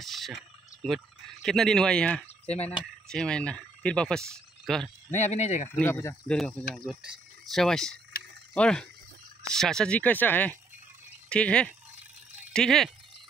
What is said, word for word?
अच्छा गुड। कितना दिन हुआ यहाँ? छः महीना। छः महीना फिर वापस घर? नहीं अभी नहीं जाएगा, दुर्गा पूजा। दुर्गा पूजा गुड शाबाश। और चाचा जी कैसा है? ठीक है ठीक है।